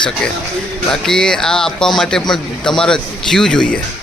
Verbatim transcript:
શકે. બાકી આ આપવા માટે પણ તમારા જીવ જોઈએ.